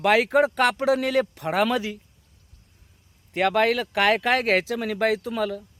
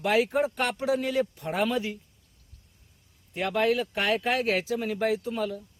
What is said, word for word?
बाईकडं कापड नेले फडामध्ये. त्या बाईला काय काय घ्यायचं म्हणे बाई तुम्हाला.